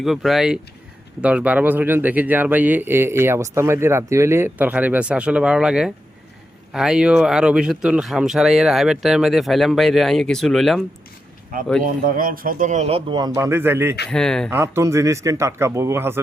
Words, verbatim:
প্রায় দশ বারো বছর পর্যন্ত দেখি যে আর ভাই এই অবস্থার মধ্যে রাতি হইলে তরকারি বেচা আসলে ভালো লাগে। আইও আর অভিষেক হামসারাই এর আইবের টাইমের মধ্যে ফাইলাম বাইরে আইও কিছু লইলাম। হ্যাঁ, আর তুন জিনিস কিন্তু টাটকা বউ আছে।